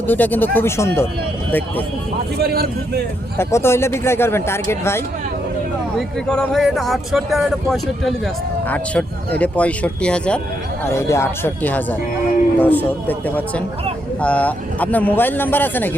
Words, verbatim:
দুইটা কিন্তু খুবই সুন্দর দেখতে। তা কত হইলে বিক্রয় করবেন টার্গেট ভাই? বিক্রি করা ভাই এটা আটষট্টি আর এটা পঁয়ষট্টি হলে ব্যস্ত। আটষট্টি এটা পঁয়ষট্টি হাজার আর এটা আটষট্টি হাজার। দর্শক দেখতে পাচ্ছেন। আপনার মোবাইল নাম্বার আছে নাকি?